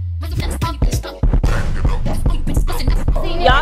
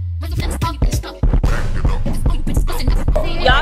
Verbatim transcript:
Y'all